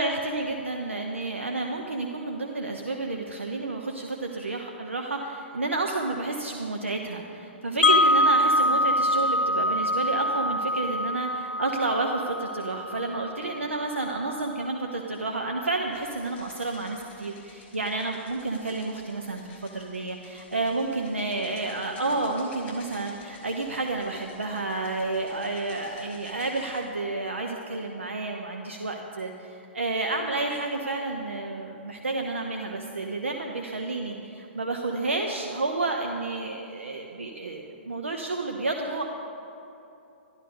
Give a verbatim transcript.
ريحتني جدًا لإن أنا ممكن يكون من ضمن الأسباب اللي بتخلّيني ما باخدش فترة الرياح الراحة، إن أنا أصلًا ما باحسش بمتعتها، ففكرة إن أنا أحس بمتعة الشغل بتبقى بالنسبة لي أقوى من فكرة إن أنا أطلع وآخد فترة الراحة، فلمّا قُلت لي إن أنا مثلًا أنظّم كمان فترة الراحة، أنا فعلًا باحس إن أنا مقصّرة مع ناس كتير، يعني أنا ممكن أكلم أختي مثلًا في الفترة ديّة، آآ ممكن آآ آه، ممكن مثلًا أجيب حاجة أنا باحبها، آآ أقابل حد عايزة أتكلم معاه وما عنديش وقت، آآ أعمل أي حاجة فعلًا آه، محتاجة إن أنا أعملها، بس اللي دايمًا بيخلّيني ما باخدهاش هو إن آآ بي موضوع الشغل بيطغى